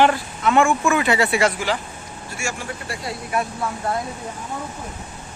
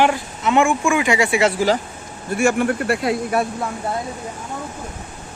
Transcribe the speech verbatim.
আর আমার উপরে উঠে গেছে গাছগুলা। যদি আপনাদেরকে দেখাই, এই গাছগুলো আমি দাঁড়াইলে আমার উপরে